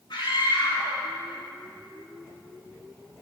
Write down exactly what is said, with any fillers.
(no speech)